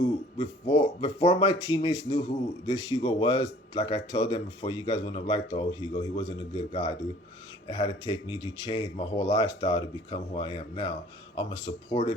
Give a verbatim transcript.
before before my teammates knew who this Hugo was, like I told them before, you guys wouldn't have liked the old Hugo. He wasn't a good guy, dude. It had to take me to change my whole lifestyle to become who I am now. I'm a supportive